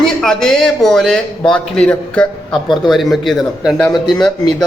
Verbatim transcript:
ഇനി അതേപോലെ ബാക്കിലിനൊക്കെ അപ്പുറത്ത് വരുമ്പോ എഴുതണം. രണ്ടാമത്തെ മിത